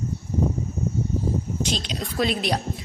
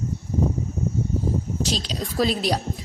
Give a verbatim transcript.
ठीक है, उसको लिख दिया।